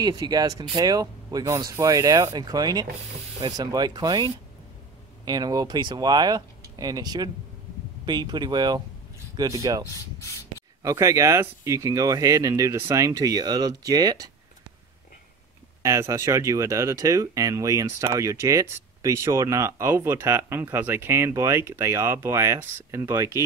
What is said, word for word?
If you guys can tell, we're going to spray it out and clean it with some brake clean and a little piece of wire, and it should be pretty well good to go. Okay guys, you can go ahead and do the same to your other jet as I showed you with the other two, and reinstall your jets. Be sure not over tighten them because they can break. They are brass and break